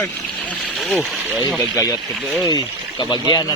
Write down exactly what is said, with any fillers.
Oh, ay gagayat ko eh. Kabagyan na